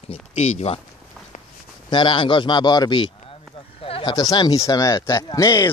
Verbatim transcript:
Így van. Ne rángasd már, Barbie. Hát ezt nem hiszem el, te. Nézd!